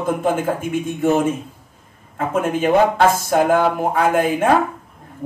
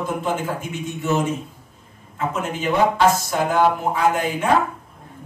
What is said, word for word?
tuan-tuan dekat T V tiga ni. Apa Nabi jawab? Assalamu alaina